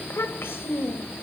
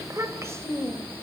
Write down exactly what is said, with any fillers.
Taxi.